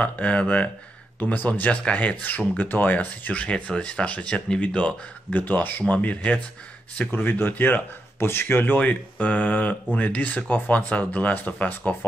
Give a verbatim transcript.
du me thonë gjithë ka hecë shumë gëtoja, si që është hecë dhe që ta shë qëtë një video gëtoja shumë a mirë hecë, si kur video tjera, po që kjo loj, unë e di se ka fanë sa The Last of Us ka fanë,